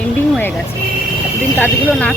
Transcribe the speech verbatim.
Ending হয়ে গেছে। এতদিন কাজগুলো না